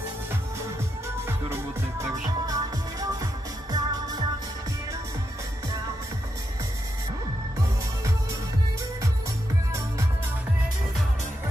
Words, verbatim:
Все работает так же.